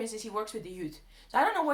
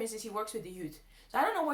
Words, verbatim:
is he works with the youth. So I don't know what